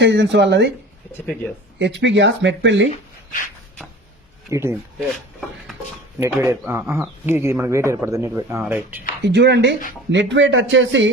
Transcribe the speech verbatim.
Agency వాళ్ళది HP gas HP gas Metpally ఇటు net weight మనకి వెయిట్ ఏర్పడుతుంది నెట్ వెయిట్ రైట్. ఇది చూడండి నెట్ వెయిట్ వచ్చేసి